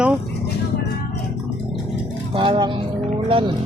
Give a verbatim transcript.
Parang ulan.